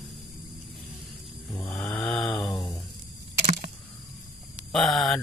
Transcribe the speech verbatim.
Wow. Waduh.